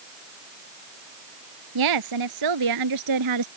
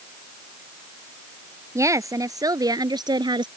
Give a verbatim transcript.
Yes, and if Sylvia understood how to